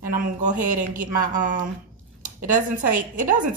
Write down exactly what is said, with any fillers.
And I'm gonna go ahead and get my um it doesn't take it doesn't